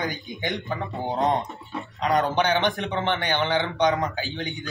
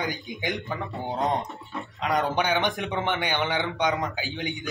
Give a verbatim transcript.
Help பண்ண போறோம். ஆனா ரொம்ப நேரமா சிலுப்புறமா என்ன எவ்வளவு நேரம் பாருமா, கை வலிக்குது.